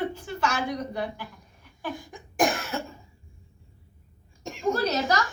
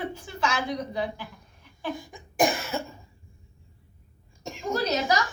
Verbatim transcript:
बाजुको जन पुगुनी हेर त